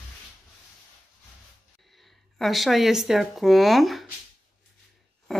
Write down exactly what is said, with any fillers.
Așa este acum.